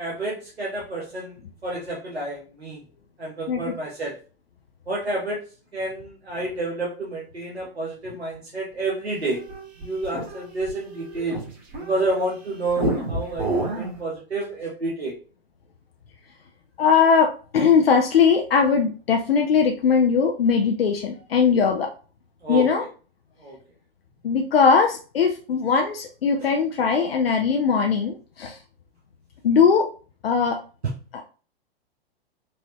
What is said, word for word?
habits can a person, for example, I, me, I'm talking about Mhm. myself. What habits can I develop to maintain a positive mindset every day? You answer this in detail because I want to know how I remain positive every day. Uh, Firstly, I would definitely recommend you meditation and yoga. You know, Okay. Okay. because if once you can try an early morning, do uh,